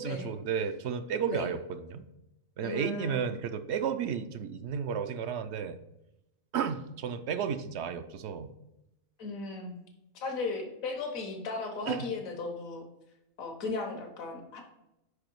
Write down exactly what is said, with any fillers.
있으면 네. 좋은데 저는 백업이 아예 네. 없거든요. 왜냐면 A님은 음, 그래도 백업이 좀 있는 거라고 생각을 하는데 저는 백업이 진짜 아예 없어서. 음, 사실 백업이 있다라고 하기에는 너무 어, 그냥 약간